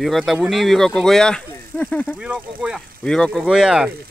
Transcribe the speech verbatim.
Wiro Tabuni, Wiro Kogoya. Wiro Kogoya. Wiro Kogoya.